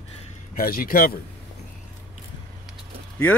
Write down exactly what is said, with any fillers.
has you covered.